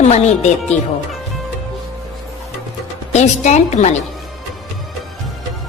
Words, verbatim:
Money देती हो, instant money.